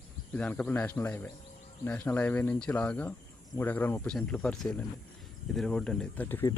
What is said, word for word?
ఇది Anakapalli national highway. National highway నుంచి లాగా మూడు ఎకరాలు ముప్పై సెంట్లు ఫర్ సేల్ అండి. ఇది రోడ్ అండి, థర్టీ ఫీట్